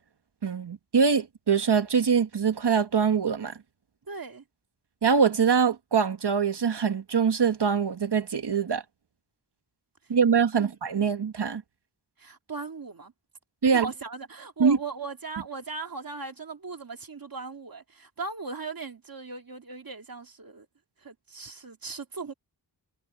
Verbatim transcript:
嗯，因为比如说最近不是快到端午了嘛，对，然后我知道广州也是很重视端午这个节日的，你有没有很怀念它？端午嘛，对呀，让我想想，我你我我家我家好像还真的不怎么庆祝端午哎，端午它有点就是有有有一点像是吃吃粽